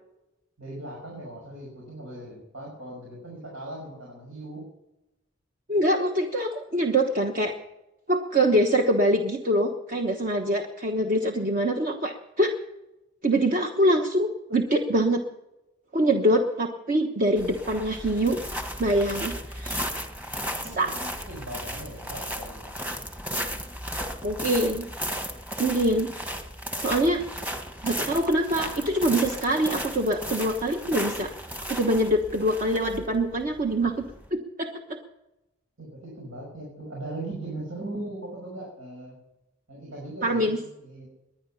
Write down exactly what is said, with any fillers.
dari belakang deh kalau nggak salah ngikutin nggak boleh dari depan. Kalau dari depan kita kalah nih makan sama hiu. Enggak, waktu itu aku nyedot kan kayak kok kegeser kebalik gitu loh, kayak nggak sengaja, kayak nge-glitch atau gimana, terus aku kayak, dah, tiba-tiba aku langsung gede banget. Aku nyedot tapi dari depannya hiu, bayangin. Mungkin, mungkin. Soalnya nggak tahu kenapa itu cuma bisa sekali. Aku coba kedua kali nggak bisa. Aku coba nyedot kedua kali lewat depan mukanya aku dimaut. Berarti tembaknya tuh ada lagi game yang seru. Kok tau nggak? Uh, ikan juga. Parmins.